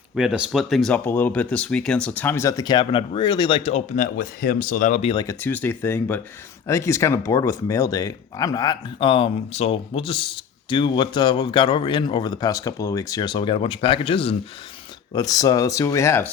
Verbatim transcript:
We had to split things up a little bit this weekend. So Tommy's at the cabin. I'd really like to open that with him. So that'll be like a Tuesday thing. But I think he's kind of bored with mail day. I'm not. Um, so we'll just do what, uh, what we've got over in over the past couple of weeks here. So we got a bunch of packages, and let's uh, let's see what we have.